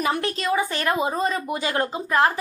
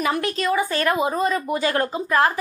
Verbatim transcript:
நம்பிக்கையோட செய்யற ஒரு ஒரு பூஜைகளுக்கும் பிரார்த்தனை